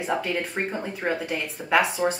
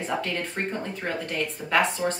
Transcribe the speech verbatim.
is updated frequently throughout the day. It's the best source